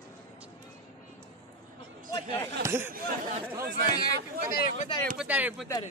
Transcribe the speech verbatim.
Put that in, put that in, put that in, put that in.